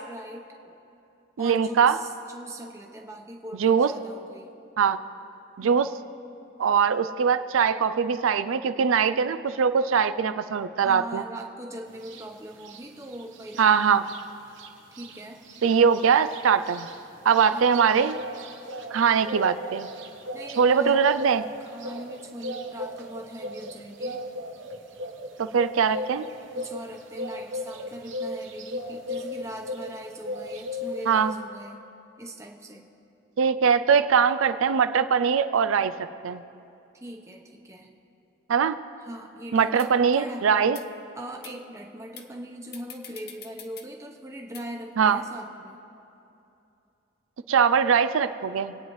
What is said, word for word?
Limca juice, हाँ juice. और उसके बाद चाय कॉफी भी साइड में, क्योंकि नाइट है ना, कुछ लोगों को चाय पीना पसंद होता है रात में। हाँ रात को जगने में प्रॉब्लम होगी तो पहले, हाँ हाँ ठीक है। तो ये हो गया स्टार्टर। अब आते हैं हमारे खाने की बात पे। छोले भटूरे रख दें? खाने में छोले रात को बहुत हैवी हो जाएंगे, तो फिर क्या रखें? कुछ और रखते हैं लाइट सा, मतलब इतना हैवी नहीं, जैसे कि राजमा राइस हो गए या छोले राइस हो गए, इस टाइप से। ठीक है, तो एक काम करते हैं, मटर पनीर और राइस रखते हैं। ठीक है ठीक है है ना? हाँ, मटर पनीर राइस। एक मिनट, मटर पनीर जो है वो ग्रेवी वाली हो गई, तो थोड़ी ड्राई रखते हैं साथ में। तो चावल ड्राई से रखोगे?